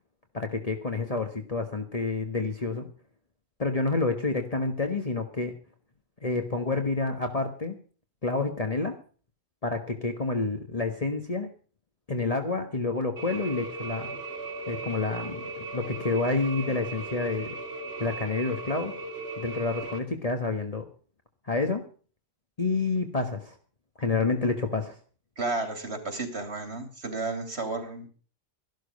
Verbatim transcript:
para que quede con ese saborcito bastante delicioso. Pero yo no se lo echo directamente allí, sino que eh, pongo a hervir a- aparte clavos y canela para que quede como el- la esencia en el agua y luego lo cuelo y le echo la, eh, como la, lo que quedó ahí de la esencia de, de la canela y los clavos dentro del arroz con leche y queda sabiendo a eso. Y pasas. Generalmente le echo pasas. Claro, si las pasitas, bueno, se le da el sabor